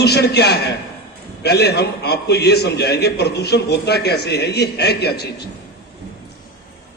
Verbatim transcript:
प्रदूषण क्या है, पहले हम आपको ये समझाएंगे प्रदूषण होता कैसे है, ये है क्या चीज।